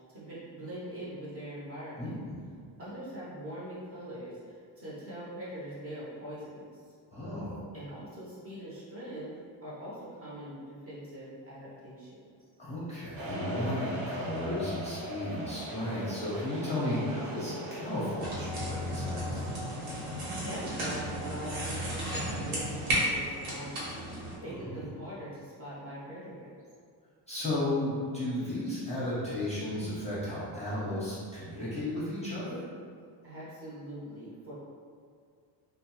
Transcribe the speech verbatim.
to b- blend in with their environment. Others have warming colors to tell predators they are poisonous. And also, speed and strength are also common defensive adaptations. okay. Warming colors and speed and strength. So, can you tell me how does camouflage work exactly? Camouflage allows species to blend into others' environment, making them harder to spot by predators. So, do these adaptations affect how animals communicate with each other? Absolutely. For